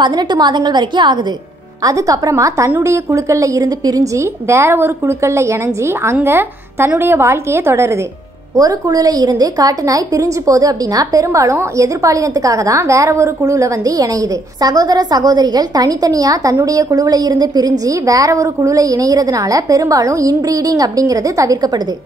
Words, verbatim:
பதினெட்டு மாதங்கள் வரைக்கும் ஆகுது. அதுக்கப்புறமா தன்னுடைய குழுக்களில் இருந்து பிரிஞ்சு வேற ஒரு குழுக்களில் இணைஞ்சி அங்கே தன்னுடைய வாழ்க்கையை தொடருது. ஒரு குழுவில் இருந்து காட்டு நாய் பிரிஞ்சு போகுது அப்படின்னா பெரும்பாலும் எதிர்பாலினத்துக்காக தான் வேற ஒரு குழுவில் வந்து இணையுது. சகோதர சகோதரிகள் தனித்தனியாக தன்னுடைய குழுவில் இருந்து பிரிஞ்சு வேற ஒரு குழுவில் இணைகிறதுனால பெரும்பாலும் இன்பிரீடிங் அப்படிங்கிறது தவிர்க்கப்படுது.